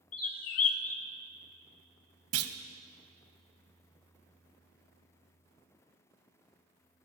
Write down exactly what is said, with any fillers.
(no speech)